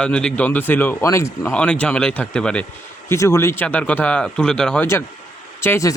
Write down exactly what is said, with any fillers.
রাজনৈতিক দ্বন্দ্ব ছিল, অনেক অনেক ঝামেলাই থাকতে পারে, কিছু হলেই চাঁদার কথা তুলে ধরা হয়। যাক চাইছে